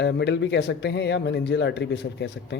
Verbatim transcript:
Middle भी कह सकते हैं या मेनिंजियल आर्टरी पे सब कह सकते हैं।